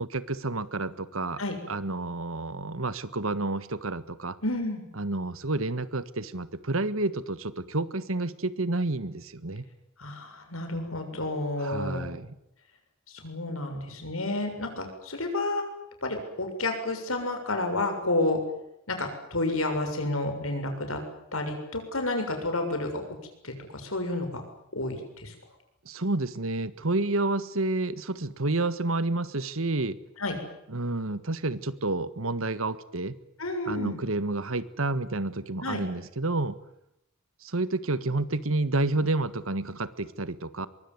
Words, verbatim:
お客様からとか、はい。あの、ま、職場の人からとか、うん。あの、すごい連絡が来てしまって、プライベートとちょっと境界線が引けてないんですよね。ああ、なるほど。はい。そうなんですね。なんか、それはやっぱりお客様からは、こう、なんか問い合わせの連絡だったりとか、何かトラブルが起きてとか、そういうのが多いですか？そうですね、問い合わせそうですね、問い合わせもありますし、はい。うん、確かにちょっと問題が起きて、うあの、クん。レームが入ったみたいな時もはい。あるんですけど、そういう時は基本的に代表電話とかにかかってきたりとか